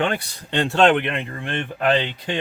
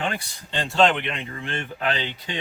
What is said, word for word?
And today we're going to remove a key